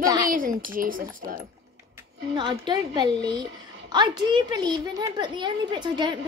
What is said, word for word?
Believes in Jesus, though. No, I don't believe. I do believe in him, but the only bits I don't